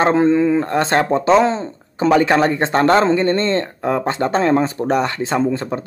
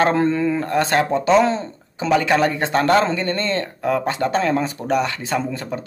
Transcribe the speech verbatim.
Arm uh, saya potong, kembalikan lagi ke standar. Mungkin ini uh, pas datang memang sudah disambung seperti